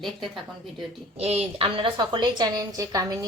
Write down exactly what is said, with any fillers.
দেখতে থাকুন ভিডিওটি। এই আপনারা সকলেই জানেন যে কামিনী